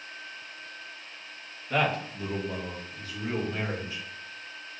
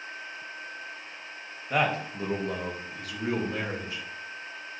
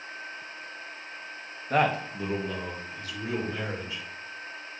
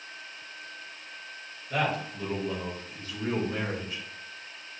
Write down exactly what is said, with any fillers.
That, little love, is real marriage.